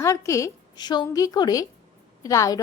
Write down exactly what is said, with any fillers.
কে সঙ্গী করে রায়